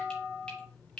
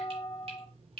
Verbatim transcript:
(no speech)